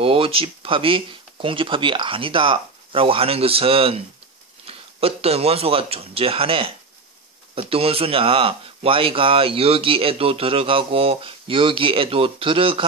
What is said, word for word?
집합이 공집합이 아니다 라고 하는 것은 어떤 원소가 존재하네. 어떤 원소냐? Y가 여기에도 들어가고 여기에도 들어가